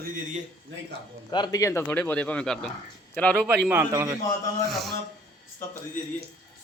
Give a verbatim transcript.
ਅਸੀਂ ਦੇ ਦਈਏ ਨਹੀਂ ਕਰ ਦੋ ਕਰ ਦਈਏ ਤਾਂ ਥੋੜੇ ਬਹੁਤੇ ਭਾਵੇਂ ਕਰ ਦੋ ਚਲਾ ਰੋ ਭਾਜੀ ਮਾਨਤਾ ਮਾਨਤਾ ਦਾ ਆਪਣਾ ਸਤੱਤਰ ਦੀ ਦੇ ਦਈਏ